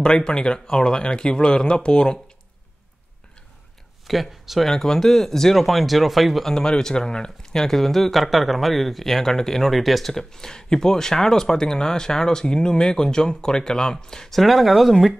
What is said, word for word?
Bright பண்ணிக்கிறேன். அவ்வளோதான், எனக்கு இவ்வளோ இருந்தால் போகிறோம். ஓகே, ஸோ எனக்கு வந்து ஜீரோ பாயிண்ட் ஜீரோ ஃபைவ் அந்த மாதிரி வச்சுக்கிறேன் நான். எனக்கு இது வந்து கரெக்டாக இருக்கிற மாதிரி இருக்குது என் கண்ணுக்கு, என்னோடய டேஸ்ட்டுக்கு. இப்போது ஷேடோஸ் பார்த்திங்கன்னா ஷேடோஸ் இன்னுமே கொஞ்சம் குறைக்கலாம். சில நேரம் அதாவது மிட்